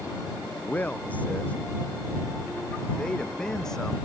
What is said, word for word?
"Well," he said, "they'd have been some